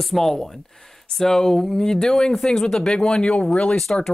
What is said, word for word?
small one. So doing things with the big one, you'll really start to